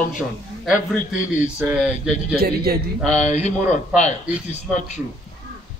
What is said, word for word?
Function. Everything is uh, jadi jadi, jadi, jadi. Uh, hemorrhoid pile. It is not true.